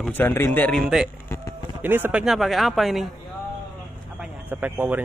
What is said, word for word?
Hujan rintik-rintik. Ini speknya pakai apa ini? Apanya? Spek powernya.